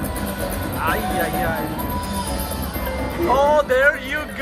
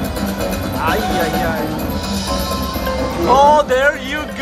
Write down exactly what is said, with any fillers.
Ay, ay, ay. Oh, there you go.